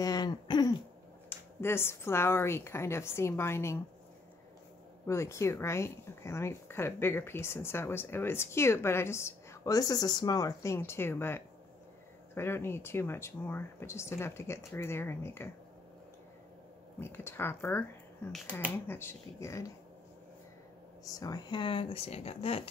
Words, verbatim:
And this flowery kind of seam binding, really cute, right? Okay, let me cut a bigger piece since that was, it was cute, but I just, well, this is a smaller thing too, but, so I don't need too much more, but just enough to get through there and make a, make a topper. Okay, that should be good. So I had, let's see, I got that